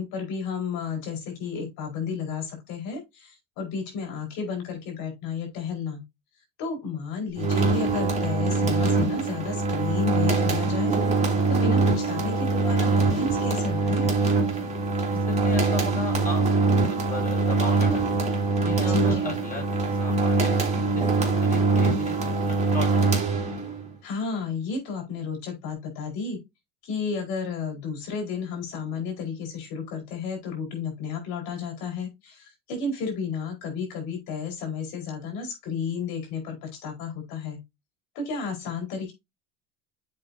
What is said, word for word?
पर भी हम अ, जैसे कि एक पाबंदी लगा सकते हैं और बीच में आंखें बंद करके बैठना या टहलना। तो मान लीजिए कि अगर तय सीमा से ना ज्यादा स्क्रीन में जुड़ा जाए तो बिना पछतावे के दोबारा बैलेंस कैसे लाए? ऐसे में ऐसा होना आम है, खुद पर दबाव ना डालें। देखिए अब ठीक है। अगला जो सामान्य है, इस संतुलित धीरे-धीरे संतुलन में लौट आएगा। हाँ, ये तो आपने रोचक बात बता दी कि अगर अ, दूसरे दिन हम सामान्य तरीके से शुरू करते हैं तो रूटीन अपने आप लौटा जाता है। लेकिन फिर भी ना कभी-कभी तय समय से ज्यादा ना स्क्रीन देखने पर पछतावा होता है। तो क्या आसान तरीके